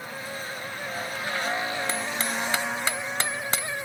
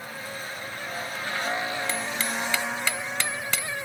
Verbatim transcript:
(no speech)